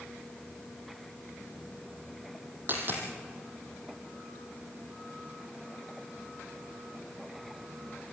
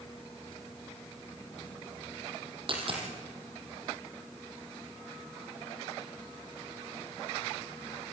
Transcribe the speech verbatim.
(no speech)